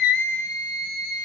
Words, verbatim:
(no speech)